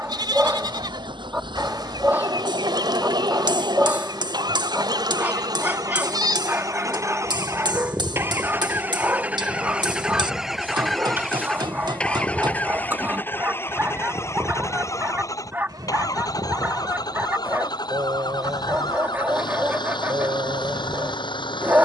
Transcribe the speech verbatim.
(no speech)